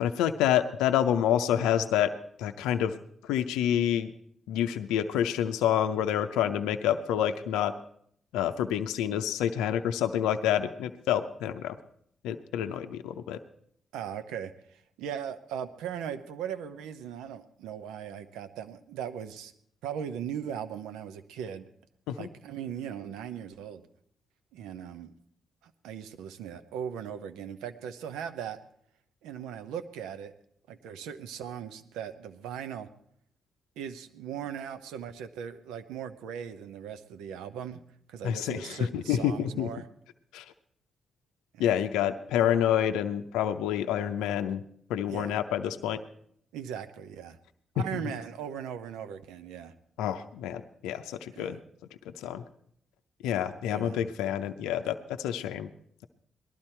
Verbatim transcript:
But I feel like that that album also has that that kind of preachy, you should be a Christian song where they were trying to make up for like not uh, for being seen as satanic or something like that. It, it felt, I don't know, it, it annoyed me a little bit. Ah, okay. Yeah, uh, Paranoid, for whatever reason, I don't know why I got that one. That was probably the new album when I was a kid. Mm-hmm. Like, I mean, you know, nine years old. And um, I used to listen to that over and over again. In fact, I still have that. And when I look at it, like there are certain songs that the vinyl is worn out so much that they're like more gray than the rest of the album because I, I listen to certain songs more. Yeah, you got Paranoid and probably Iron Man pretty worn yeah. out by this point. Exactly, yeah. Iron Man over and over and over again, yeah. Oh man, yeah, such a good, such a good song. Yeah, yeah, I'm a big fan, and yeah, that that's a shame.